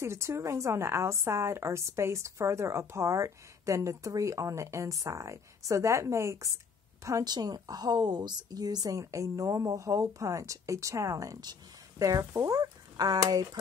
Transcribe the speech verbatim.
See, the two rings on the outside are spaced further apart than the three on the inside. So that makes punching holes using a normal hole punch a challenge. Therefore, I